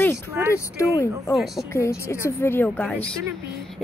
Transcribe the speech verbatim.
Wait, what is doing? Oh, okay, it's it's a video, guys.